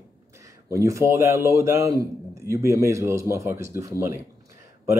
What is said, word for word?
When you fall that low down, you'll be amazed what those motherfuckers do for money. But